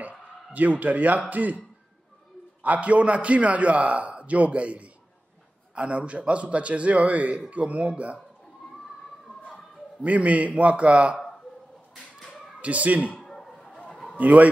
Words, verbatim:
Je, utariakti? Akiona kimya anajua joga hili, anarusha. Basi utachezewa wewe ukiwa muoga. Mimi mwaka tisini niliwahi